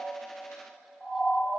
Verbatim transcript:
(no speech)